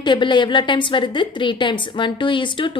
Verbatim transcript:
டேபிள்ல எவ்வளவு டைம்ஸ் வருது? three times. one two is to two